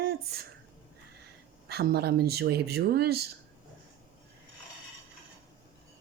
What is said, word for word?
محمرة من جويه بجوج،